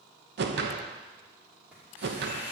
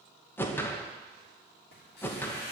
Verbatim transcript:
(no speech)